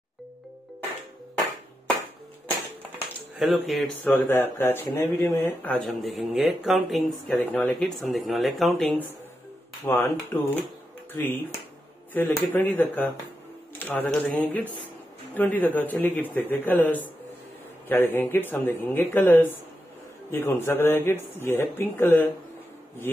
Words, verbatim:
Hello kids, स्वागत है आपका आज के नए वीडियो में। आज हम देखेंगे काउंटिंग्स। क्या देखने वाले किड्स? हम देखने वाले काउंटिंग्स वन टू थ्री से लेके ट्वेंटी तक का। कहाँ तक का देखेंगे किड्स? ट्वेंटी तक का। चलिए किड्स देखते हैं कलर्स। क्या देखेंगे किड्स? हम देखेंगे कलर्स। ये कौन सा कलर है किड्स? ये है पिंक कलर।